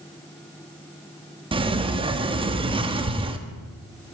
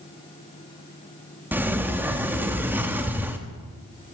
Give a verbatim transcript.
(no speech)